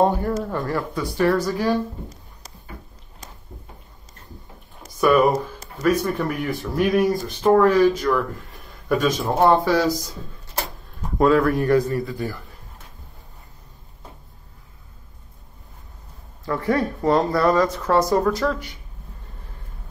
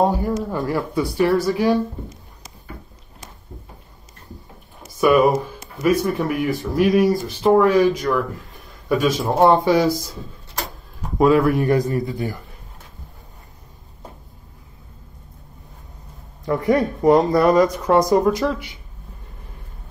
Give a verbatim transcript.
Here, are we up the stairs again? So the basement can be used for meetings or storage or additional office, whatever you guys need to do. Okay, well now that's Crossover Church.